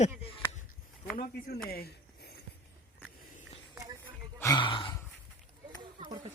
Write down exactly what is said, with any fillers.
কোনো কিছু নেই।